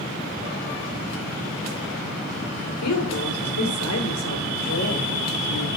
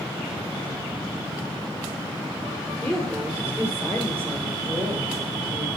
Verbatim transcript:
You want to be silent on the floor.